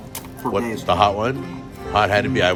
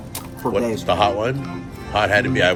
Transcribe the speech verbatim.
for what, days. The hot one? Hot had to be. I